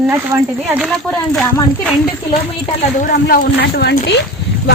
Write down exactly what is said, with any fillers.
ఉన్నటువంటిది అదిలాపురం గ్రామానికి రెండు కిలోమీటర్ల దూరంలో ఉన్నటువంటి